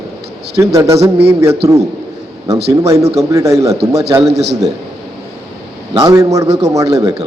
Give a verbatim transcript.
Still that doesn't mean we are through. ನಮ್ಮ cinema ಇನ್ನೂ complete ಆಗಿಲ್ಲ, ತುಂಬ ಚಾಲೆಂಜಸ್ ಇದೆ. ನಾವೇನು ಮಾಡಬೇಕೋ ಮಾಡಲೇಬೇಕಲ್ಲ.